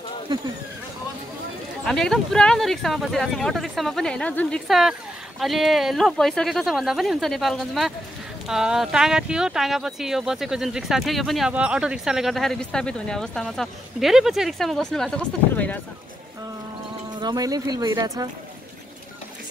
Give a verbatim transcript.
हामी एकदम पुरानो रिक्सामा बसिरहेको छौँ, अटो रिक्सामा पनि होइन। जुन रिक्सा अहिले लोप भइसकेको छ भन्दा पनि हुन्छ नेपालगञ्जमा। टाँगा थियो, टाँगापछि यो बचेको जुन रिक्सा थियो यो पनि अब अटो रिक्साले गर्दाखेरि विस्थापित हुने अवस्थामा छ। धेरै पछि रिक्सामा बस्नु भएको छ, कस्तो फिल भइरहेछ? रमाइलो फिल भइरहेछ।